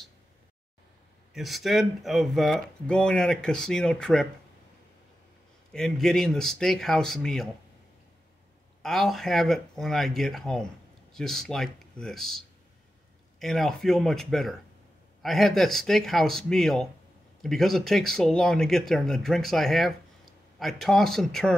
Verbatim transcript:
Instead of uh, going on a casino trip and getting the steakhouse meal, I'll have it when I get home, just like this, and I'll feel much better. I had that steakhouse meal, and because it takes so long to get there and the drinks I have, I toss and turn